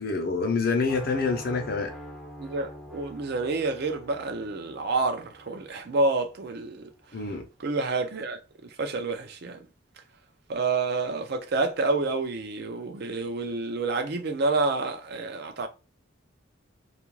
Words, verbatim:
ميزانية تانية لسنة كمان. لا، وميزانية غير بقى العار والإحباط وال... مم. كل حاجة يعني، الفشل وحش يعني. ف... فاجتهدت قوي قوي، وال... والعجيب ان انا